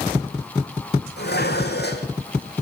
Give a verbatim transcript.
(no speech)